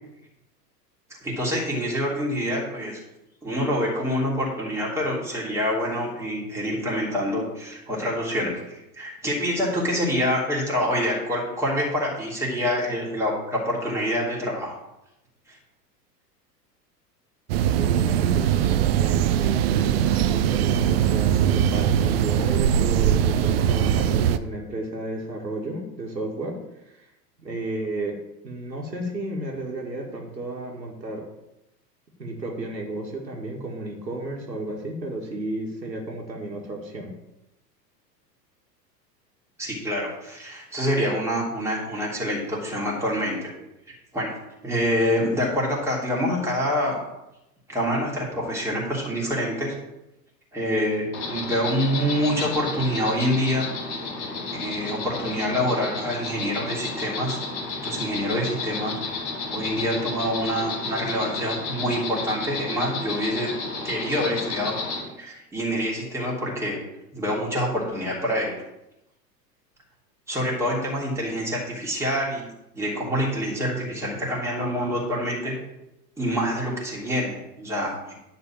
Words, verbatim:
Entonces, en ese orden de ideas, pues uno lo ve como una oportunidad, pero sería bueno i- ir implementando otras opciones. ¿Qué piensas tú que sería el trabajo ideal? ¿Cuál, cuál ves para ti sería el- la, la oportunidad ideal de trabajo? en una empresa de desarrollo de software. Eh, no sé si me arriesgaría de pronto a montar mi propio negocio también, como un e-commerce o algo así, pero sí sería como también otra opción. Sí, claro. Esa sería una, una, una excelente opción actualmente. Bueno, eh, de acuerdo a cada, digamos, a cada, cada una de nuestras profesiones pues son diferentes. Eh, veo mucha oportunidad hoy en día, eh, oportunidad laboral a ingenieros de sistemas. Los ingenieros de sistemas hoy en día han tomado una, una relevancia muy importante. Es más, yo hubiese querido haber estudiado ingeniería de sistemas porque veo muchas oportunidades para ello, sobre todo en temas de inteligencia artificial y, y de cómo la inteligencia artificial está cambiando el mundo actualmente y más de lo que se viene. O sea,